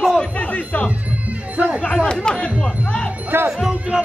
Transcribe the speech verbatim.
C'est ça. cinq, quatre,